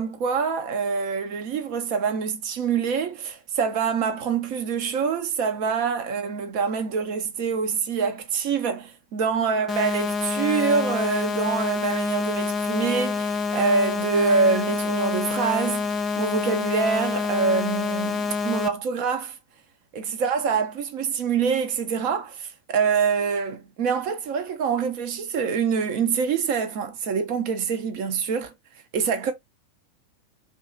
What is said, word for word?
Comme quoi, euh, le livre, ça va me stimuler, ça va m'apprendre plus de choses, ça va euh, me permettre de rester aussi active dans euh, ma lecture, euh, dans euh, ma manière de m'exprimer, euh, de euh, mes tournures de phrases, mon vocabulaire, euh, mon orthographe, et cetera. Ça va plus me stimuler, et cetera. Euh, mais en fait, c'est vrai que quand on réfléchit, c'est une, une série, ça, enfin, ça dépend quelle série, bien sûr. Et ça